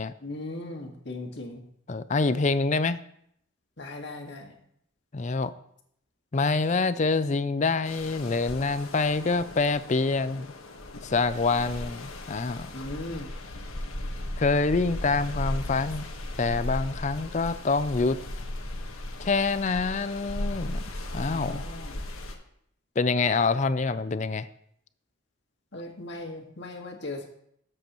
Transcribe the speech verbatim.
เนี่ยอืมจริงจริงเอออ่ะอีกเพลงหนึ่งได้ไหมได้ได้ได้อันนี้บอกไม่ว่าเจอสิ่งใดเนิ่นนานไปก็แปรเปลี่ยนสักวันอ้าวเคยวิ่งตามความฝันแต่บางครั้งก็ต้องหยุดแค่นั้นอ้าวเป็นยังไงเอาท่อนนี้ก่อนมันเป็นยังไงไม่ไม่ว่าเจอ